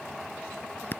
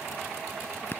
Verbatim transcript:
(no speech)